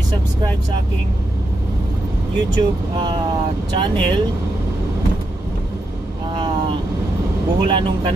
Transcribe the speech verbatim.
Subscribe sa aking YouTube uh, channel, uh, Buhulanong Kanal.